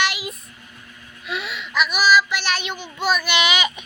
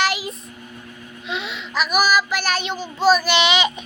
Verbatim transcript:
Guys, ako nga pala yung bure.